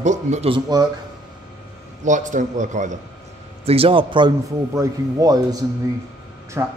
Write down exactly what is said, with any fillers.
Button that doesn't work. Lights don't work either. These are prone for breaking wires in the track